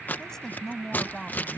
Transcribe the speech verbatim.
Since there's no more about